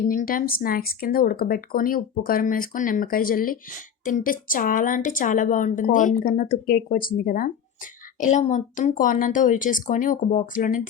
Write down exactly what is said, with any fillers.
Evening time snacks కింద ఉడకబెట్టుకొని ఉప్పు కారం వేసుకొని నిమ్మకాయ జల్లి తింటే చాలా అంటే చాలా బాగుంటుంది. కార్న్ కన్నా తుక్కే ఎక్కువ వచ్చింది కదా. ఇలా మొత్తం కార్న్ అంతా ఒలిచేసుకొని ఒక బాక్స్లోనే